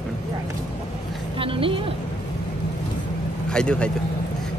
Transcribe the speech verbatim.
खानु नि खाइदियो खाइदियो